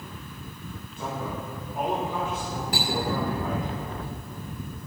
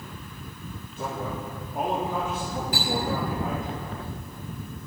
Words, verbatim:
Somewhere, all unconscious smoke is going on behind you.